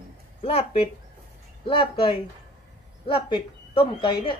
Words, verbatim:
ลาบเป็ดลาบไก่ลาบเป็ดต้มไก่เนี่ย